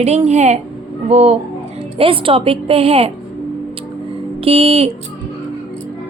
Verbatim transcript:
reading है वो इस टॉपिक पे है कि